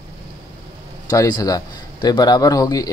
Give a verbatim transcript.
चालीस हज़ार, तो ये बराबर होगी